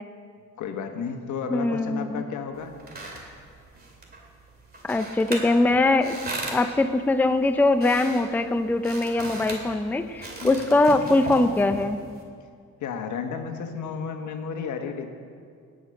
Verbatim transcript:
कोई बात नहीं, तो अगला क्वेश्चन आपका क्या होगा? अच्छा ठीक है, मैं आपसे पूछना चाहूँगी जो रैम होता है कंप्यूटर में या मोबाइल फ़ोन में, उसका फुल फॉर्म क्या है? क्या रैंडम एक्सेस मेमोरी या रीड?